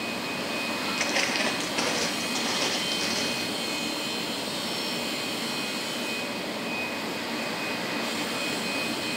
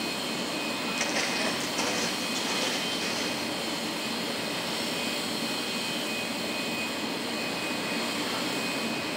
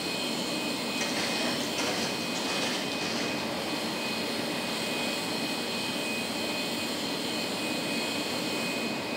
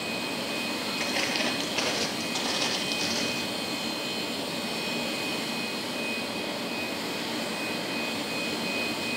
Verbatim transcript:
(no speech)